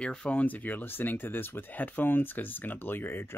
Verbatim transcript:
earphones if you're listening to this with headphones, because it's going to blow your eardrum.